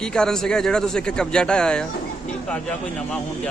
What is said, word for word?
ਕੀ ਕਾਰਨ ਸੀਗਾ ਜਿਹੜਾ ਤੁਸੀਂ ਇੱਕ ਕਬਜ਼ਾ ਢਾਇਆ ਆ? ਇਹ ਕਬਜ਼ਾ ਕੋਈ ਨਵਾਂ ਹੋਣ